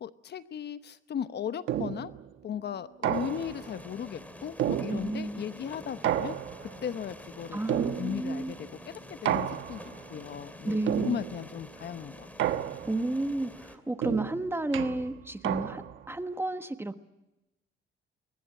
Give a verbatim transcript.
어 책이 좀 어렵거나 뭔가 의미를 잘 모르겠고 뭐 이런데 얘기하다 보면 그때서야 그거를 좀 의미를 아. 알게 되고 깨닫게 되는 책도 있고요. 네. 정말 그냥 좀 다양한 것 같아요. 오. 어 그러면 한 달에 지금 한 한 권씩 이렇